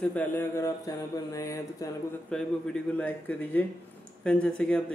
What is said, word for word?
सबसे पहले अगर आप चैनल पर नए हैं तो चैनल को सब्सक्राइब और वीडियो को लाइक कर दीजिए। फ्रेंड्स, जैसे कि आप